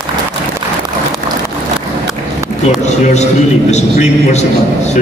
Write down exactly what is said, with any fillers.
Court, yours truly, the Supreme Court of